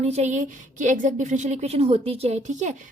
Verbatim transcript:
चाहिए कि exact differential equation होती क्या है, ठीक है।